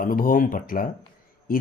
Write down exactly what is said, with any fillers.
అనుభవం పట్ల